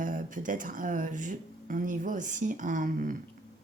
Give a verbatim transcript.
Euh, peut-être, euh, on y voit aussi un,